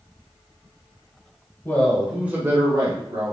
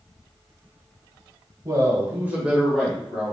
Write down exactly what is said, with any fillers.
Well, who's a better writer,